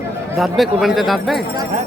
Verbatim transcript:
দাঁতবে কোরবানিতে দাঁতবে?